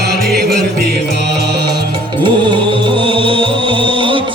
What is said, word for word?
देवा ओ